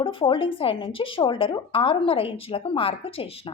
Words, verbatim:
ఇప్పుడు folding side నుంచి shoulder ఆరున్నర ఇంచులకు మార్కు చేసిన.